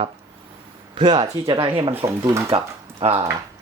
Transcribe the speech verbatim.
เพื่อที่จะได้ให้มันสมดุลกับอ่า